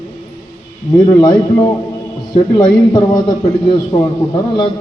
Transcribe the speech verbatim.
మీరు లైఫ్లో సెటిల్ అయిన తర్వాత పెళ్లి చేసుకోవాలనుకుంటారా?